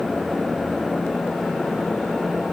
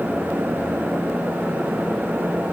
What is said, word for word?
(no speech)